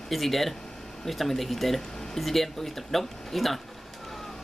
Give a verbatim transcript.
Is he dead? Please tell me that he's dead. Is he dead? Please tell me. Nope, he's not.